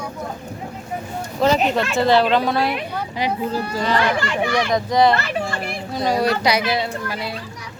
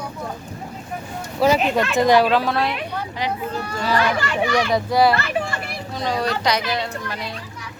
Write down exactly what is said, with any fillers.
ওরা কি করছে ওরা মনে হয় মানে ইয়ে দরজা ওই টাইগার মানে